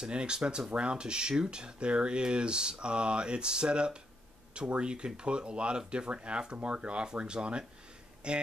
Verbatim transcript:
It's an inexpensive round to shoot. There is, uh, it's set up to where you can put a lot of different aftermarket offerings on it.